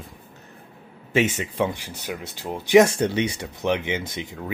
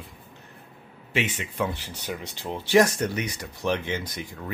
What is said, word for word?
basic function service tool, just at least a plug-in so you can read